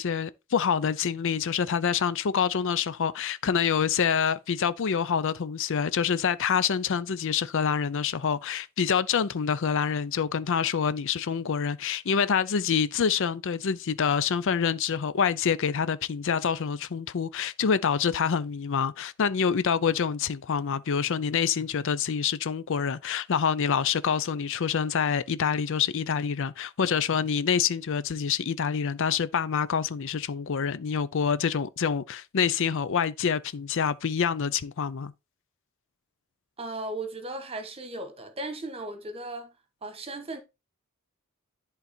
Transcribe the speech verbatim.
些不好的经历，就是他在上初高中的时候，可能有一些比较不友好的同学，就是在他声称自己是荷兰人的时候，比较正统的荷兰人就跟他说你是中国人，因为他自己自身对自己的身份认知和外界给他的评价造成了冲突，就会导致他很迷茫。那你有遇到过这种情况吗？比如说你内心觉得自己是中国人，然后你老师告诉你出生在意大利就是意大利人，或者说你内心觉得自己是意大利人，但是爸妈告诉你是中国人，你有过这种这种内心和外界评价不一样的情况吗？呃，我觉得还是有的，但是呢，我觉得呃，身份